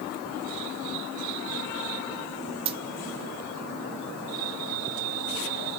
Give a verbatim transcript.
(no speech)